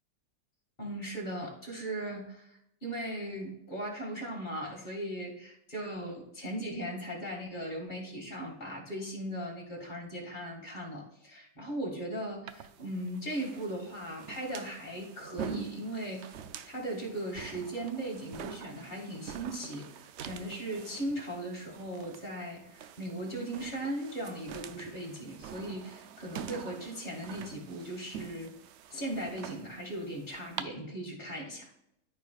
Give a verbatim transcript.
嗯，是的，就是因为国外看不上嘛，所以就前几天才在那个流媒体上把最新的那个《唐人街探案》看了。然后我觉得，嗯，这一部的话拍的还可以，因为它的这个时间背景都选的还挺新奇，选的是清朝的时候在美国旧金山这样的一个故事背景，所以可能会和之前的那几部就是现代背景的还是有点差别，你可以去看一下。